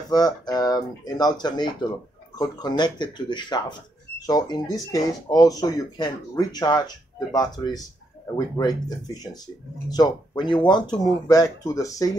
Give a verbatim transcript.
um, an alternator connected to the shaft. So in this case, also you can recharge the batteries with great efficiency. So when you want to move back to the sailing